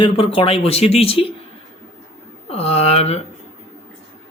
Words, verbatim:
এর উপর কড়াই বসিয়ে দিয়েছি আর